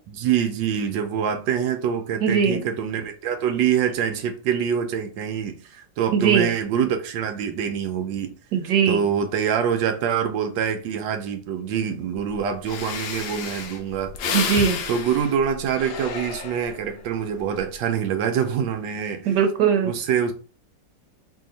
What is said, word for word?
जी जी, जब वो आते हैं तो वो कहते हैं ठीक जी है, तुमने विद्या तो ली है, चाहे छिप के ली हो चाहे कहीं, तो अब जी तुम्हें गुरु दक्षिणा दे, देनी होगी। जी तो वो तैयार हो जाता है और बोलता है कि हाँ जी प्रभु जी, गुरु आप जो मांगेंगे वो मैं दूंगा। जी। तो गुरु द्रोणाचार्य का भी इसमें कैरेक्टर मुझे बहुत अच्छा नहीं लगा, जब उन्होंने बिल्कुल। उससे